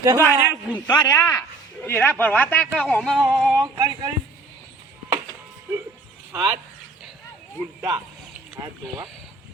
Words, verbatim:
ગુંઠા રહ્યા એરા ભરવાતા કે હોમાં કરી કરી હાથ ગુંઠા હાથ જોવા